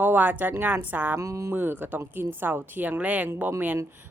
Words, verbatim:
เพราะว่าจัดงานสามมื้อก็ต้องกินเช้าเที่ยงแลงบ่แม่น